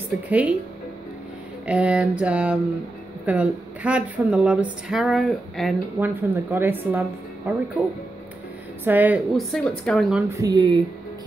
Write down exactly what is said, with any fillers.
the key, and um, I've got a card from the Lovers Tarot and one from the Goddess Love Oracle. So we'll see what's going on for you